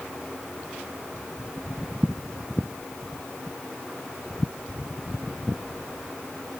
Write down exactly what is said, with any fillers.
(no speech)